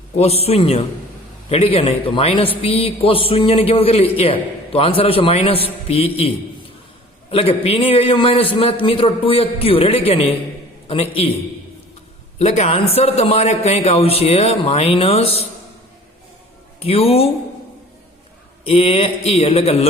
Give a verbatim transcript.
Cos શૂન્ય, ready કે નહીં? તો માઇનસ પી કોસ શૂન્ય ની કિંમત કેટલી? એક. તો આન્સર આવશે માઇનસ પીઈ. એટલે કે પી ની વેલ્યુ માઇનસ મિત્રો ટુ એ ક્યુ, રેડી કે નહીં? અને ઈ એટલે કે આન્સર તમારે કંઈક આવશે માઇનસ ક્યુ એ ઈ, એટલે કે